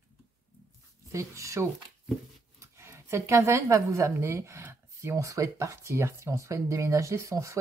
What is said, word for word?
C'est chaud. Cette quinzaine va vous amener, si on souhaite partir, si on souhaite déménager, si on souhaite